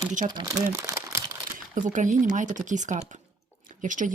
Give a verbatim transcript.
Дівчатка, ви, ви в Україні маєте такий скарб. Якщо